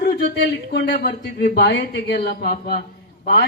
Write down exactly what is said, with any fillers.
ಜೊತೆಲಿ ಇಟ್ಕೊಂಡೇ ಬರ್ತಿದ್ವಿ, ಬಾಯೇ ತೆಗೆಯಲ್ಲ ಪಾಪ, ಬಾಯಿ